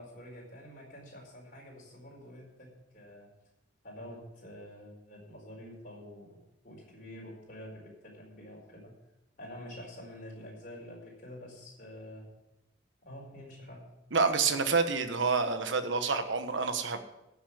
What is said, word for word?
نظرية يعني ما كانتش أحسن حاجة، بس برضه ادك آه، حلاوة آه، المزاريطة و- والكبير والطريقة اللي بيتكلم بيها وكده. أنا مش أحسن من الأجزاء اللي قبل كده، بس آه، أهو يمشي حال. لا بس نفادي اللي هو نفادي اللي هو صاحب عمر، انا صاحب